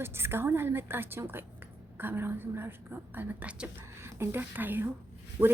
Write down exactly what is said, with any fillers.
እስካሁን አልመጣችም። ቆይ ካሜራውን ዝም ብላችሁ አልመጣችም እንዳታዩ።